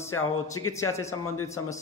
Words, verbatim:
समस्या हो, चिकित्सा से संबंधित समस्या